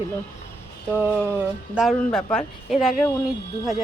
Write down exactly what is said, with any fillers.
ছিল। তো দারুণ ব্যাপার। এর আগে উনি দু হাজার